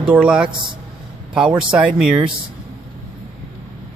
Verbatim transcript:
door locks, power side mirrors.